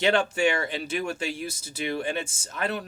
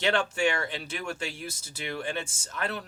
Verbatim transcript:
get up there and do what they used to do. And it's, I don't